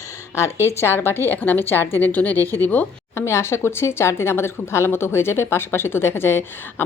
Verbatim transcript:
আর এই চার বাটি এখন আমি চার দিনের জন্য রেখে দিব। আমি আশা করছি চার দিন আমাদের খুব ভালো মতো হয়ে যাবে। পাশাপাশি তো দেখা যায়